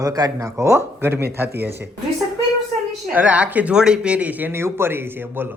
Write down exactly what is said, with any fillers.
હવે કાઢ નાખો હો, ગરમી થતી હશે. અરે આખી જોડી પહેરી છે એની ઉપર છે. બોલો